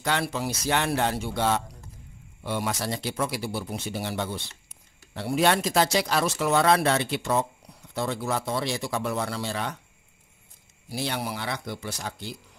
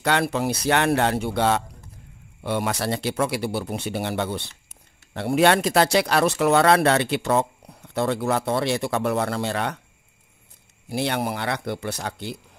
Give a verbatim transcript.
ikan, pengisian, dan juga e, masanya kiprok itu berfungsi dengan bagus. Nah, kemudian kita cek arus keluaran dari kiprok atau regulator, yaitu kabel warna merah. Ini yang mengarah ke plus aki.